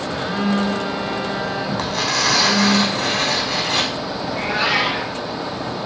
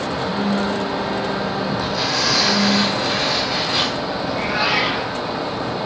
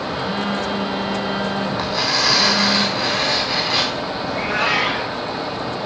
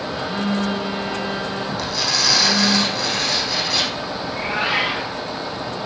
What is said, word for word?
(no speech)